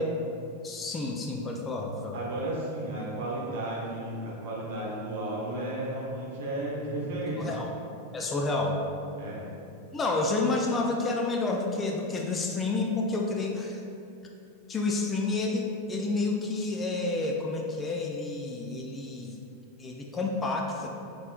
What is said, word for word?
Sim, sim, pode falar, Rafael. Agora sim, a qualidade, a qualidade do áudio é realmente é diferente, né? Surreal. É surreal. Não, eu já imaginava que era melhor do que, do que do streaming, porque eu creio que o streaming, ele, ele meio que, é, como é que é, ele, ele, ele compacta